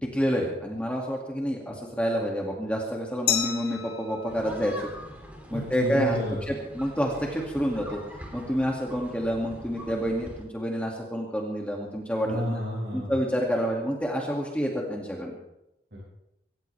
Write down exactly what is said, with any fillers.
टिकलेलं आहे आणि मला असं वाटतं, की नाही असंच राहायला पाहिजे. आपण जास्त कशाला मम्मी-मम्मी, पप्पा-पप्पा करत जायचं. मग ते काय हस्तक्षेप मग तो हस्तक्षेप सुरू होऊन जातो. मग तुम्ही असं काहून केलं? मग तुम्ही त्या बहिणी तुमच्या बहिणीला असं काहून करून दिलं? मग तुमच्या हां, वडिलांना हां, हां. तुमचा विचार करायला पाहिजे. मग ते अशा गोष्टी येतात त्यांच्याकडनं. हं.